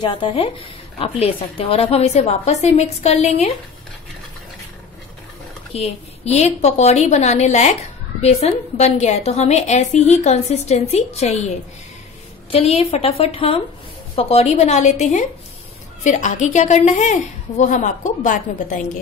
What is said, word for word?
जाता है आप ले सकते हैं। और अब हम इसे वापस से मिक्स कर लेंगे। ये ये एक पकौड़ी बनाने लायक बेसन बन गया है। तो हमें ऐसी ही कंसिस्टेंसी चाहिए। चलिए फटाफट हम पकौड़ी बना लेते हैं, फिर आगे क्या करना है वो हम आपको बाद में बताएंगे।